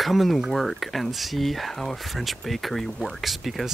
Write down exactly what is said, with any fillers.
come and work and see how a French bakery works, because